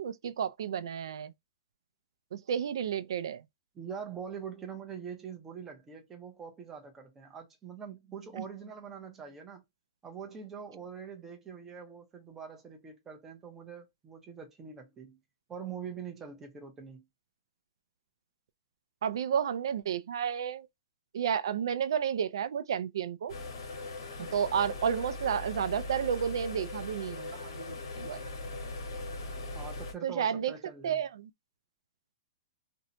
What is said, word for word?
उसकी कॉपी बनाया है, उससे ही रिलेटेड है। यार बॉलीवुड की ना मुझे ये चीज बुरी लगती है कि वो कॉपी ज्यादा करते हैं। अच्छा मतलब कुछ ओरिजिनल बनाना चाहिए ना। अब वो चीज जो ऑलरेडी देखी हुई है वो फिर दोबारा से रिपीट करते हैं, तो मुझे वो चीज अच्छी नहीं लगती। और मूवी भी नहीं चलती फिर उतनी। अभी वो हमने देखा है, या अब मैंने तो नहीं देखा है वो चैंपियन को, तो और ऑलमोस्ट ज्यादातर लोगों ने देखा भी नहीं होगा हॉलीवुड के बारे में। हाँ तो फिर में, तो तो हो शायद सकता है देख चल सकते जाए। हैं हम।